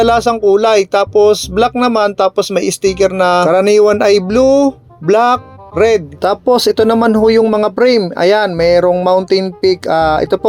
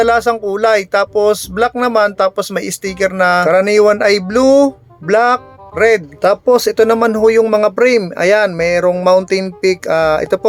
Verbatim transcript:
Lasang kulay, tapos black naman, tapos may sticker na karaniwan ay blue, black, red. Tapos ito naman ho yung mga frame. Ayan, mayroong Mountain Peak. Uh, ito po